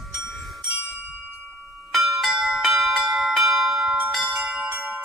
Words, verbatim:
(no speech)